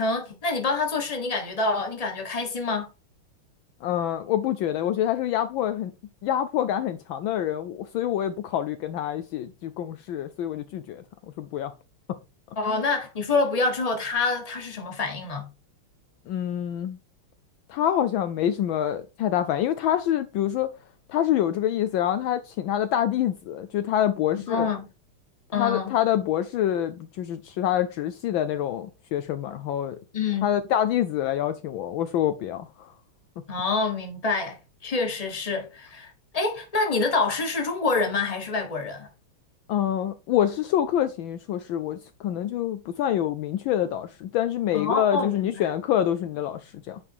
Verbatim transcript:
成，那你帮他做事，你感觉到你感觉开心吗？嗯，我不觉得，我觉得他是个压迫很压迫感很强的人，我所以我也不考虑跟他一起去共事，所以我就拒绝他，我说不要。哦，那你说了不要之后，他他是什么反应呢？嗯，他好像没什么太大反应，因为他是比如说他是有这个意思，然后他请他的大弟子，就是他的博士，嗯他的嗯他的博士就是是他的直系的那种学生嘛，然后他嗯，的大弟子来邀请我，我说我不要。哦，明白，确实是。哎，那你的导师是中国人吗？还是外国人？嗯，我是授课型硕士，我可能就不算有明确的导师，但是每一个就哦，是你选的课都是你的老师这样。